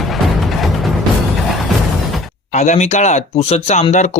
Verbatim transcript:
आगामी काळात पुसदचा आमदार